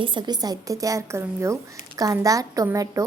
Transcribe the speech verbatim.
हे सगळे साहित्य तयार करून घेऊ. कांदा, टोमॅटो,